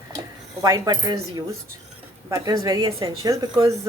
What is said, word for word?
white butter is used. Butter is very essential because